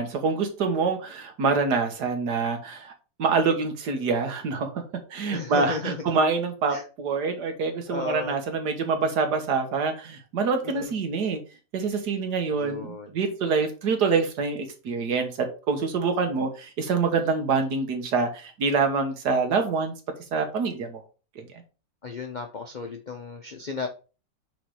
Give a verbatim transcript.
So kung gusto mong maranasan na maalog yung silya 'no, ma kumain ng popcorn or kaya gusto mong Oo. maranasan na medyo mabasa-basa ka, manood ka ng Mm. sine. Kasi sa sine ngayon, Yun. real to life true to life na yung experience at kung susubukan mo, isang magandang bonding din siya, 'di lamang sa loved ones, pati sa pamilya mo, ganyan. Ayun, napaka-solid nung shi sina